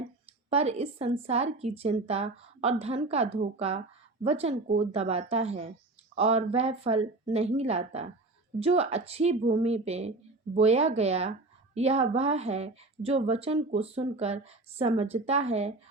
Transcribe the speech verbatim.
पर इस संसार की चिंता और धन का धोखा वचन को दबाता है और वह फल नहीं लाता। जो अच्छी भूमि पे बोया गया यह वह है जो वचन को सुनकर समझता है